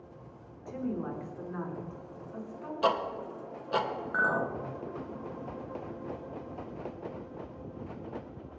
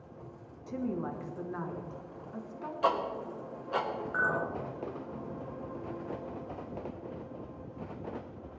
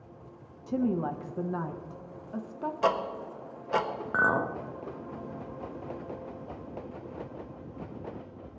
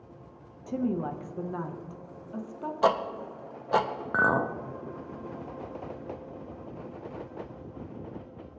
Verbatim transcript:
Timmy likes the night, especially.